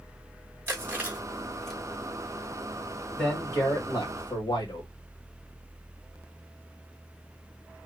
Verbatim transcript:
Then Garrett left for White Oak.